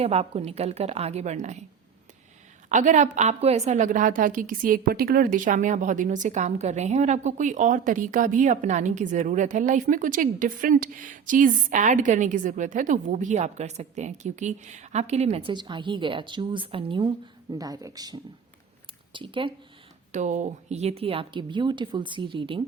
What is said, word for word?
अब आपको निकल कर आगे बढ़ना है। अगर आप आपको ऐसा लग रहा था कि किसी एक पर्टिकुलर दिशा में आप बहुत दिनों से काम कर रहे हैं और आपको कोई और तरीका भी अपनाने की ज़रूरत है, लाइफ में कुछ एक डिफरेंट चीज़ ऐड करने की ज़रूरत है, तो वो भी आप कर सकते हैं, क्योंकि आपके लिए मैसेज आ ही गया, चूज़ अ न्यू डायरेक्शन। ठीक है, तो ये थी आपकी ब्यूटीफुल सी रीडिंग।